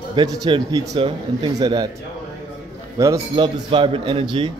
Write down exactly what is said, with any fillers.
vegetarian pizza and things like that. But I just love this vibrant energy.